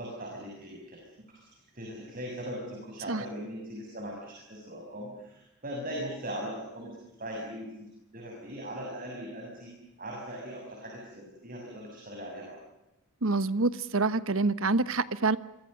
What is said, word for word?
ضغط عليكِ يكفّي، ت تلاقي سبب أنتِ ما كنتيش عارفاه صح. إن أنتِ لسه ما عرفتيش تحسّي الأرقام، فابدئي بُصّي على الأرقام أنتِ بتدفعي إيه والفلوس بتدفع في إيه، على الأقل يبقى أنتِ عارفة إيه أكتر حاجة تستهدفيها تقدري تشتغلي عليها بعدين. مضبوط الصراحة كلامِك، عندِك حق فعلًا.